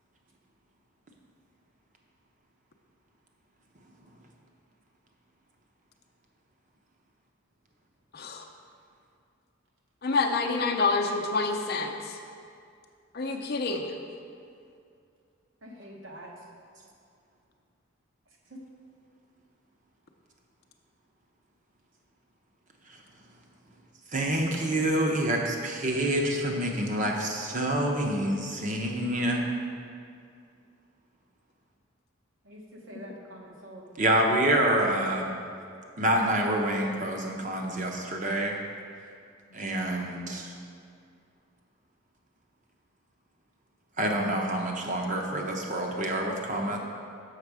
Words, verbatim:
I'm at ninety-nine dollars and twenty cents. Are you kidding? I hate that. Thank you, E X P, for making life so easy. I used to say that console. Yeah, we are, uh, Matt and I were weighing pros and cons yesterday, and I don't know how much longer for this world we are with Comet.